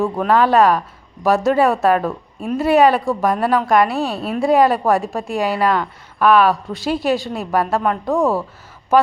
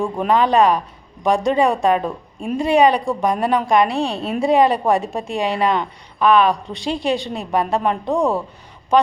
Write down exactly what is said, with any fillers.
గుణాల బద్ధుడవుతాడు. ఇంద్రియాలకు బంధనం కానీ ఇంద్రియాలకు అధిపతి అయిన ఆ హృషికేశుని బంధమంటూ